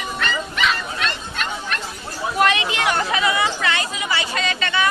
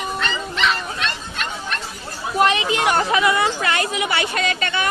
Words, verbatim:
Quality এর অসাধারণ, price হলো বাইশ হাজার টাকা।